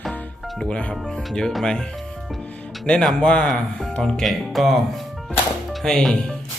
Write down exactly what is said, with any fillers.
ดูนะครับเยอะไหมแนะนำว่าตอนแกะก็ให้